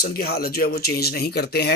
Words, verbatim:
की हालत जो है वो चेंज नहीं करते हैं।